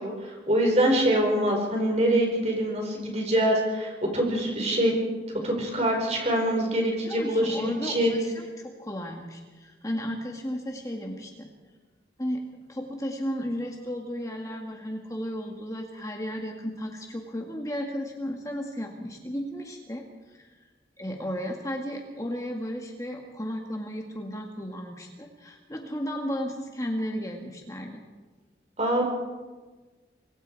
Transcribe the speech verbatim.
O yüzden şey olmaz, hani, nereye gidelim, nasıl gideceğiz, otobüs şey, otobüs kartı çıkarmamız Biliyor gerekecek musun? ulaşım Orada için. ulaşım çok kolaymış. Hani, arkadaşım mesela şey demişti, hani, toplu taşımanın ücretsiz olduğu yerler var, hani, kolay olduğu, zaten her yer yakın, taksi çok uygun. Bir arkadaşım da mesela nasıl yapmıştı? Gitmişti, eee, oraya, sadece oraya varış ve konaklamayı turdan kullanmıştı ve turdan bağımsız kendileri gezmişlerdi. A!